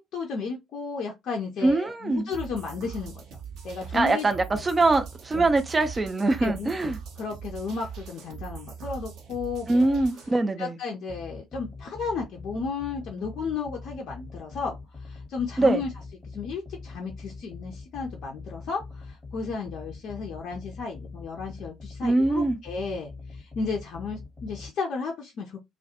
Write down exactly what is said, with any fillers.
책도 좀 읽고 약간 이제 음. 무드를 좀 만드시는 거죠. 내가 아 준비 약간 약간 수면 수면에 취할 수 있는. 네. 그렇게 해서 음악도 좀 잔잔한 거 틀어 놓고 뭐 음. 네네네. 약간 인제 좀 편안하게 몸을 좀 노곤노곤하게 만들어서 좀 잠을 네. 잘 수 있게 좀 일찍 잠이 들 수 있는 시간을 좀 만들어서 고새 한 열 시에서 열한 시 사이 뭐 열한 시 열두 시 사이 음. 요렇게 인제 잠을 인제 시작을 해 보시면 좋